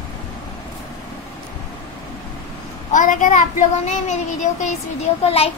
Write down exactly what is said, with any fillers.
और अगर आप लोगों ने मेरी वीडियो को इस वीडियो को लाइक